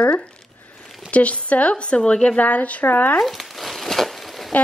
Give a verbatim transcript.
dish soap, so we'll give that a try.